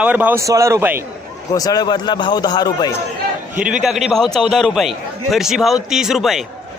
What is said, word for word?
वर भाव सोळा रुपये, घोसाळ्याबदला भाव दहा रुपये, हिरवी काकडी भाव चौदा रुपये, फरशी भाव तीस रुपये,